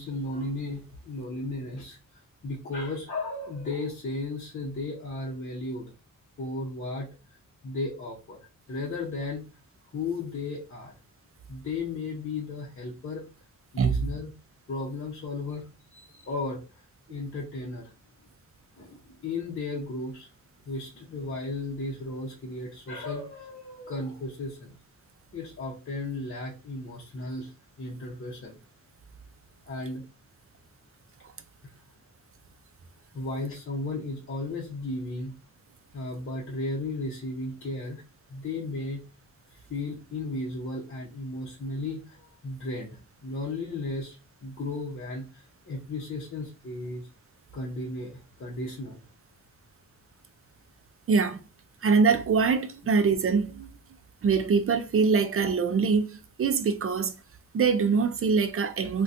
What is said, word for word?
lonely- loneliness because they sense they are valued for what they offer rather than who they are. They may be the helper, listener, problem solver, or entertainer in their groups, which, while these roles create social confusion, it's often lack emotional intervention. And while someone is always giving uh, but rarely receiving care, they may feel invisible and emotionally drained. Loneliness grows when appreciation is condi- conditional. Yeah, another quiet uh, reason where people feel like are lonely is because they do not feel like a emotional